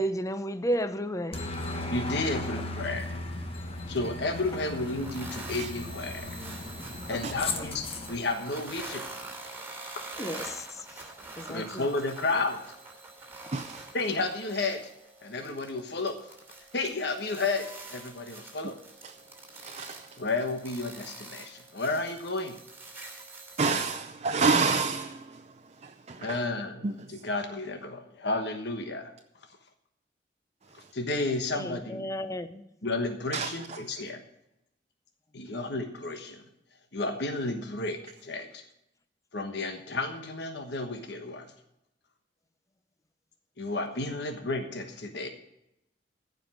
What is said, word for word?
And we did everywhere. You did everywhere. So everywhere will lead you to anywhere. And that means we have no vision. Yes. Exactly. We follow the crowd. Hey, have you heard? And everybody will follow. Hey, have you heard? Everybody will follow. Where will be your destination? Where are you going? Ah, to God be the glory. Hallelujah. Today, somebody, Amen. Your liberation is here. Your liberation. You are being liberated from the entanglement of the wicked one. You are being liberated today.